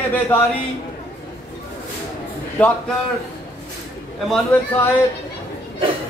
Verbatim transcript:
बेदारी doctor Emmanuel Saheb